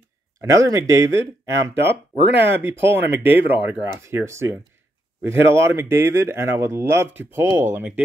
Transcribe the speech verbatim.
Another McDavid, amped up. We're going to be pulling a McDavid autograph here soon. We've hit a lot of McDavid, and I would love to pull a McDavid.